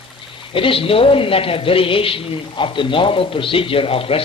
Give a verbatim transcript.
It is known that a variation of the normal procedure of